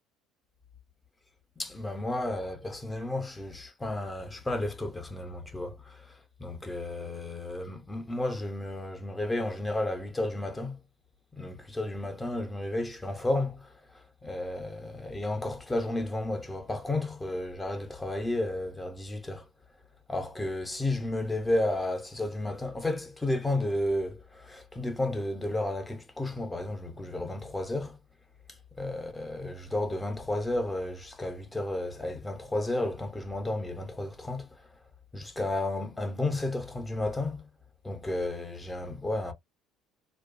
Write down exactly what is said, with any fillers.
Bah moi, euh, personnellement, je, je suis pas un, je suis pas un lève-tôt, personnellement, tu vois. Donc, euh, m- moi, je me, je me réveille en général à huit heures du matin. Donc, huit heures du matin, je me réveille, je suis en forme. Euh, et il y a encore toute la journée devant moi, tu vois. Par contre, euh, j'arrête de travailler euh, vers dix-huit heures. Alors que si je me levais à six heures du matin, en fait, tout dépend de, tout dépend de, de l'heure à laquelle tu te couches. Moi, par exemple, je me couche vers vingt-trois heures. Euh, je dors de vingt-trois heures jusqu'à huit heures, ça va être vingt-trois heures, le temps que je m'endorme, il est vingt-trois heures trente, jusqu'à un, un bon sept heures trente du matin. Donc, euh, j'ai un, ouais,